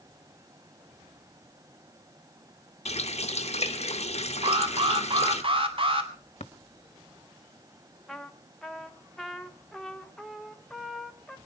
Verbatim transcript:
(no speech)